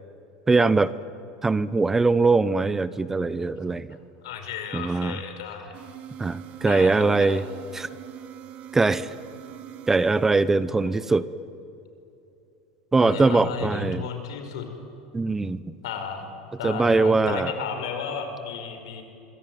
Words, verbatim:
พยายามแบบทำหัวให้โล่งๆไว้อย่าคิดอะไรเยอะอะไรเงี้ยโอเคโอเคได้อ่าไก่อะไรไก่ไก่อะไรเดินทนที่สุดก็ไก่จะบอะไรอกไปเดินทนที่สุดอืมอ่าก็ได้จะใบ้ว่า ได้งั้นถามเลยว่าแบบมีมี